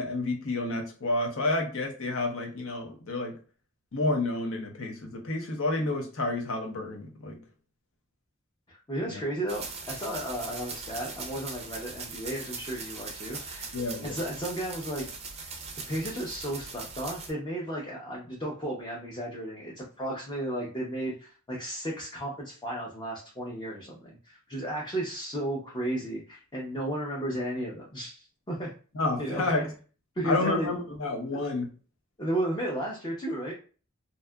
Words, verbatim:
M V P on that squad. So I guess they have like, you know, they're like more known than the Pacers. The Pacers, all they know is Tyrese Halliburton. Like, well, you know what's crazy though? I saw uh, I on a stat. I'm more than like Reddit N B A, as I'm sure you are too. Yeah. And, so, and some guy was like, the Pacers are so slept on. They made like, uh, don't quote me, I'm exaggerating. It's approximately like they made like six conference finals in the last twenty years or something, which is actually so crazy, and no one remembers any of them. Oh, you know? I don't remember that one. And they won the mid last year too, right?